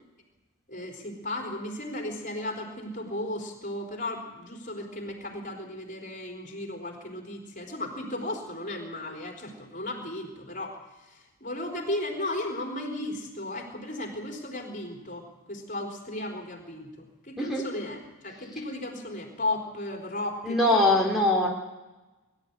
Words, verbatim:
eh, simpatico. Mi sembra che sia arrivato al quinto posto, però giusto perché mi è capitato di vedere in giro qualche notizia. Insomma, al quinto posto non è male, eh? Certo non ha vinto, però volevo capire, no, io non ho mai visto, ecco, per esempio questo che ha vinto, questo austriaco che ha vinto, che canzone è? Cioè, che tipo di canzone è? Pop, rock? No, no.